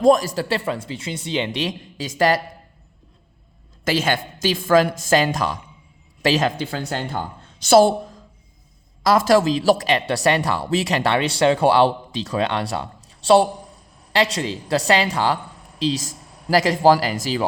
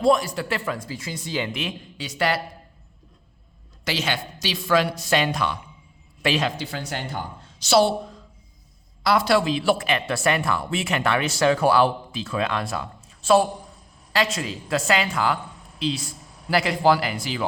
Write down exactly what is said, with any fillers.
what is the difference between C and D? Is that they have different center. They have different center. So after we look at the center, we can directly circle out the correct answer. So actually, the center is negative one and zero.